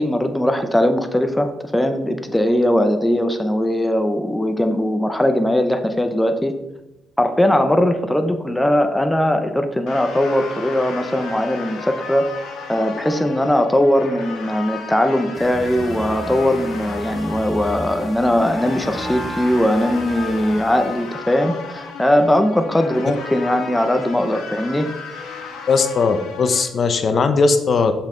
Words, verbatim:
مريت بمراحل تعليم مختلفة، أنت فاهم، ابتدائية وإعدادية وثانوية وجم... ومرحلة جامعية اللي احنا فيها دلوقتي. حرفيا على مر الفترات دي كلها أنا قدرت إن أنا أطور طريقة مثلا معينة للمذاكرة، آه، بحيث إن أنا أطور من من التعلم بتاعي، وأطور من يعني و- وإن أنا أنمي شخصيتي وأنمي عقلي، أنت فاهم، آه، بأكبر قدر ممكن يعني على قد ما أقدر، فاهمني. يا اسطى بص ماشي، انا عندي يا اسطى